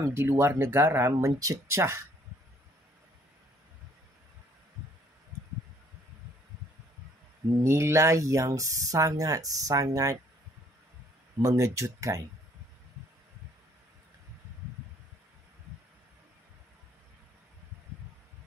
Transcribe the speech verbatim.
di luar negara mencecah nilai yang sangat-sangat mengejutkan.